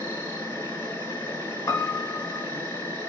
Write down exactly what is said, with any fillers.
(no speech)